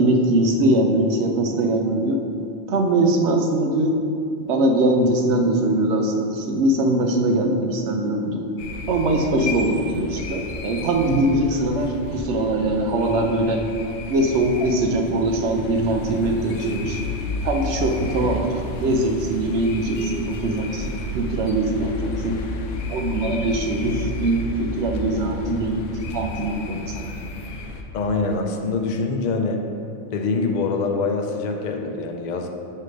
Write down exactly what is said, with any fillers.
Bekçisi yani şey pasta gelmiyor diyor. Tam mevsim aslında diyor. Bana bir ay öncesinden de söylüyordu aslında. Şu Nisan'ın başında geldi. Hepsinden de unuttum. Ama Mayıs başında olur diyor işte. Yani tam gidilecek sıralar bu sıralar yani. Havalar böyle ne soğuk ne sıcak. Orada şu an yirmi altı yirmi derecemiş. Tam tişörtü tamam. Gezeceksin, yemeği yiyeceksin, oturacaksın. Kültürel gezi yapacaksın. On numara beş yıldız bir kültürel gezi artın bir tatil yapalım. Aynen aslında düşününce hani dediğin gibi oralar bayağı sıcak yerler yani yaz